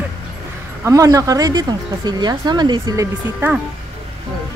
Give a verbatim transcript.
Amo, naka-ready tong pasillas naman, di sila bisita.